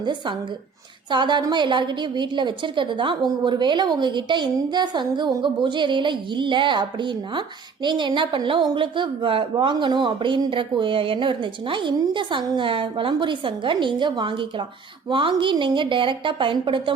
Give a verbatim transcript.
வந்து சங்கு. சாதாரணமாக எல்லாருக்கிட்டையும் வீட்டில் வச்சுருக்கிறது தான். உங்கள் ஒரு வேளை உங்ககிட்ட இந்த சங்கு உங்கள் பூஜை அறையில் இல்லை அப்படின்னா நீங்கள் என்ன பண்ணலாம், உங்களுக்கு வாங்கணும் அப்படின்ற எண்ணம் இருந்துச்சுன்னா இந்த சங்க வலம்புரி சங்கை நீங்கள் வாங்கிக்கலாம். வாங்கி நீங்கள் டைரெக்டாக பயன்படுத்த